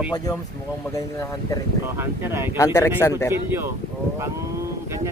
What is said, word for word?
Papa Joms, mukhang magaling na hunter ito. Oh, hunter eh. Hunter x Hunter. Oh. Pang